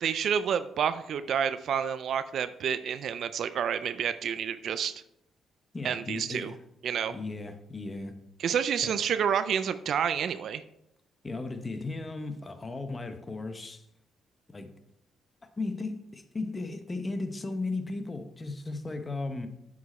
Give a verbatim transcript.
they should have let Bakugo die to finally unlock that bit in him that's like, all right, maybe I do need to just yeah, end these two, you know? Yeah, yeah. Especially since Shigaraki ends up dying anyway. Yeah, I would have did him, uh, All Might, of course. Like, I mean, they they they, they ended so many people. Just just like um.